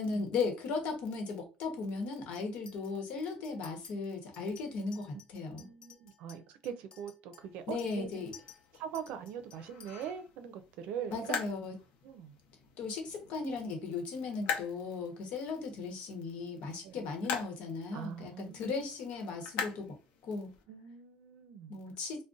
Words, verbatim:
네. 그러다 보면 이제 먹다 보면은 아이들도 샐러드의 맛을 이제 알게 되는 것 같아요. 음. 아 익숙해지고 또 그게 '어 네. 이게 이제 사과가 아니어도 맛있네.' 하는 것들을 맞아요. 음. 또 식습관이라는 게 그 요즘에는 또 그 샐러드 드레싱이 맛있게 네. 많이 나오잖아요. 그러니까 아. 약간 드레싱의 맛으로도 먹고 음. 뭐 치